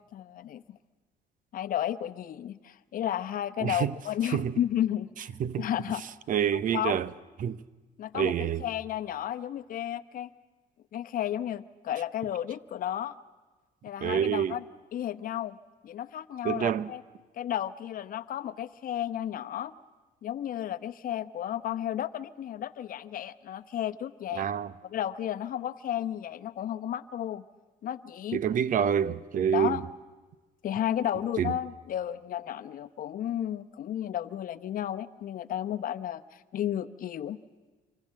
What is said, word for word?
Ờ, để hai đầu ấy của gì, ý là hai cái đầu của nhau. Ừ, biết Không, rồi. nó có một cái Ừ, khe nho nhỏ giống như cái cái cái khe giống như gọi là cái rô đít của nó. Đây là hai cái đầu nó ừ. y hệt nhau, chỉ nó khác nhau Tính là ra cái cái đầu kia là nó có một cái khe nho nhỏ giống như là cái khe của con heo đất, cái đít heo đất là dạng vậy á, là nó khe chút vậy. à, Và cái đầu kia là nó không có khe như vậy, nó cũng không có mắt luôn, nó thì chỉ tôi biết rồi. Ừ, đó. Thì hai cái đầu đuôi thì, nó đều nhọn nhọn, đều cũng cũng như đầu đuôi là như nhau đấy, nên người ta mới bảo là đi ngược chiều ấy.